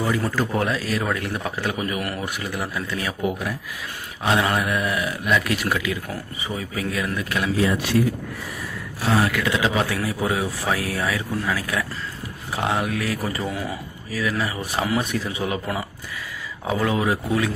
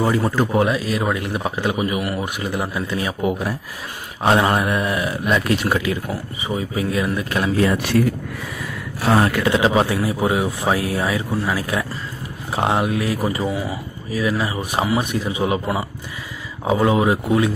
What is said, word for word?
ஏர்வாடி மட்டும் போகல, ஏர்வாடியிலேருந்து பக்கத்தில் கொஞ்சம் ஒரு சில இதெல்லாம் தனித்தனியாக போகிறேன், அதனால் லக்கேஜும் கட்டியிருக்கோம். ஸோ இப்போ இங்கேருந்து கிளம்பியாச்சு. கிட்டத்தட்ட பார்த்திங்கன்னா இப்போ ஒரு ஃபைவ் ஆயிருக்குன்னு நினைக்கிறேன். காலையிலே கொஞ்சம் இது என்ன ஒரு சம்மர் சீசன் சொல்ல போனால் அவ்வளோ ஒரு கூலிங்